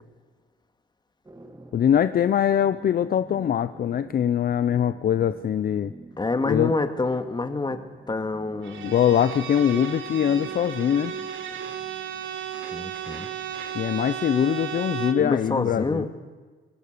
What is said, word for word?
O de nós tem, mas é o piloto automático, né? Que não é a mesma coisa assim de... É, mas piloto... não é tão... Mas não é tão... Igual lá que tem um Uber que anda sozinho, né? Sim, sim. E é mais seguro do que um Uber, Uber aí sozinho? No Brasil.